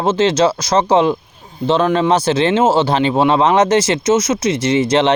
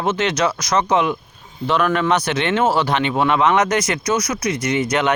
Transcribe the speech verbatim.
যাবতীয় সকল ধরনের মাছের রেনু ও ধানি পোনা বাংলাদেশের চৌষট্টি জেলায়